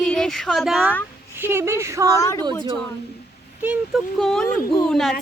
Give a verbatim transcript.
সদা সেবে সর্বজন, কিন্তু কোন গুণ আছে